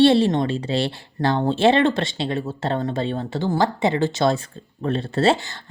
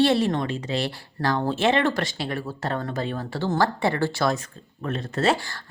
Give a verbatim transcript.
ಯಲ್ಲಿ ನೋಡಿದರೆ ನಾವು ಎರಡು ಪ್ರಶ್ನೆಗಳಿಗೆ ಉತ್ತರವನ್ನು ಬರೆಯುವಂಥದ್ದು, ಮತ್ತೆರಡು ಚಾಯ್ಸ್ಗಳಿರ್ತದೆ.